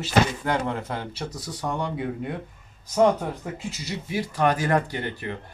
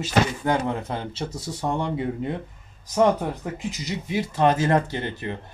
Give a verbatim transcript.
direkler var efendim. Çatısı sağlam görünüyor. Sağ tarafta küçücük bir tadilat gerekiyor.